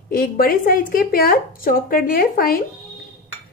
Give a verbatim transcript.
एक बड़े साइज के प्याज चॉप कर लिया है फाइन।